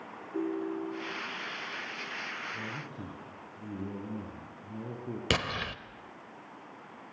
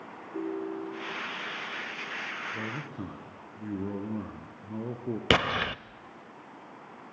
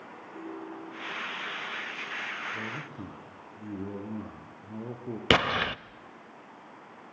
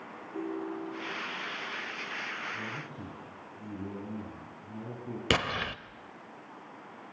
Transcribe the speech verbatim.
Ora, io non ho